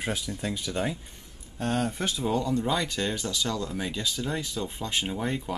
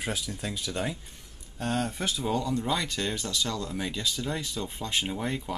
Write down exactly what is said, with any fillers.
Interesting things today. Uh, first of all, on the right here is that cell that I made yesterday, still flashing away quite